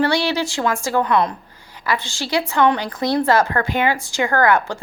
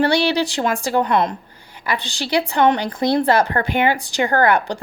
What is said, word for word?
Humiliated, she wants to go home. After she gets home and cleans up, her parents cheer her up with